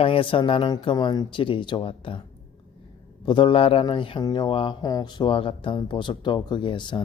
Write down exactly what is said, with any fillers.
땅에서 나는 검은 질이 좋았다. 부돌라라는 향료와 홍옥수와 같은 보석도 거기에서